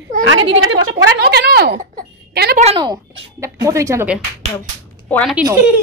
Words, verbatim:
আগে দিদির কাছে বসো, পড়ানো কেন কেন পড়ানো পড়তে দিচ্ছি না তোকে, পড়া নাকি নো।